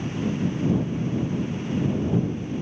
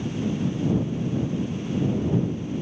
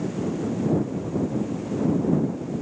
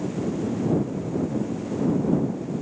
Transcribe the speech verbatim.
(no speech)